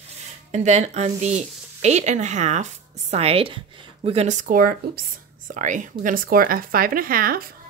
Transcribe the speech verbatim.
And then on the eight and a half side, we're gonna score, oops, sorry, we're gonna score a five and a half,